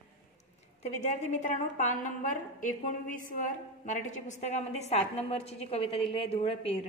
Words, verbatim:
तर विद्यार्थी मित्रांनो, पान नंबर एकोणवीस वर मराठीच्या पुस्तकामध्ये सात नंबरची जी कविता दिलेली आहे धुळ पेरणे,